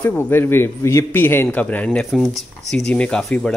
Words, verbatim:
वो very very, Yippee है इनका ब्रांड, एफ एम सी जी में काफ़ी बड़ा